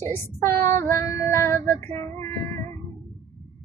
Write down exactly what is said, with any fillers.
Just fall in love again.